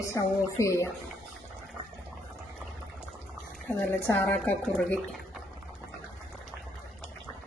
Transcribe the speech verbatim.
Stove off ചെയ്യാം. അതല്ല ചാറൊക്കെ കുറുകി